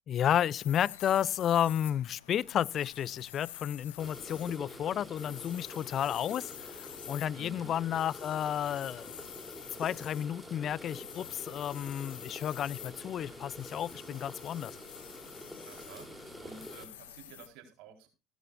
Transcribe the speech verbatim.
Ja, ich merke das, ähm, spät tatsächlich. Ich werde von Informationen überfordert und dann zoome ich total aus und dann irgendwann nach, äh, zwei, drei Minuten merke ich: „Ups, ähm, ich höre gar nicht mehr zu, ich passe nicht auf, ich bin ganz woanders.“ Aha. Und, ähm, passiert dir das jetzt auch s